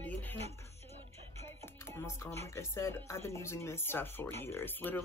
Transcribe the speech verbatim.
Hemp mascara. Like I said, I've been using this stuff for years, literally.